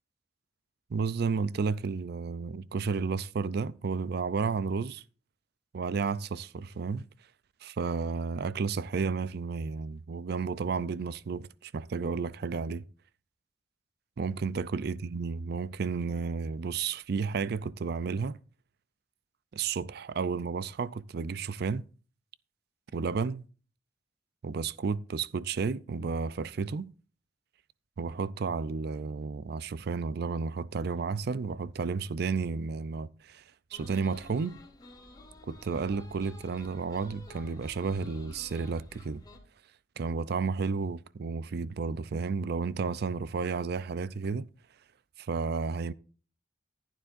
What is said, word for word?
بص، زي ما قلت لك ال- الكشري الاصفر ده هو بيبقى عباره عن رز وعليه عدس اصفر، فاهم؟ فاكله صحيه مية في المية يعني، وجنبه طبعا بيض مسلوق، مش محتاج اقول لك حاجه عليه. ممكن تاكل ايه تاني؟ ممكن آه، بص، في حاجه كنت بعملها الصبح اول ما بصحى، كنت بجيب شوفان ولبن وبسكوت بسكوت شاي وبفرفته، وبحطه على ال- على الشوفان واللبن، وبحط عليهم عسل، وبحط عليهم سوداني م- م- سوداني مطحون. كنت بقلب كل الكلام ده مع بعض، كان بيبقى شبه السيريلاك كده. كان بيبقى طعمه حلو ومفيد برضه، فاهم؟ لو انت مثلا رفيع زي حالاتي كده فهي.